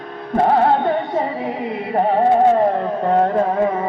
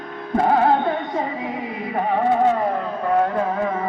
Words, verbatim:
నాద శరీరా